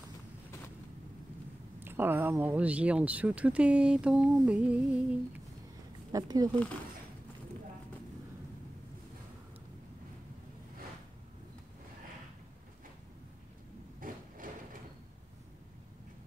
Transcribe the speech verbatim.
Oh là là, mon rosier en dessous, tout est tombé. La plus de rosier.